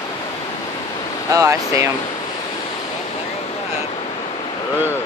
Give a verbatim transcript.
Oh, I see them. Oh, there goes that. Ugh.